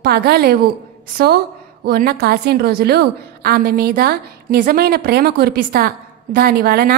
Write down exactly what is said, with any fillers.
పగ లేవు. సో ఉన్న కాసిన రోజులు ఆమె మీద నిజమైన ప్రేమ కురిపిస్తా. దానివలన